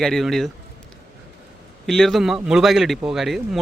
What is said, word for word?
ಗಾಡಿ ನೋಡಿ ಇದು ಇಲ್ಲಿರೋದು ಮುಳಬಾಗಿಲು ಡಿಪೋ ಗಾಡಿ.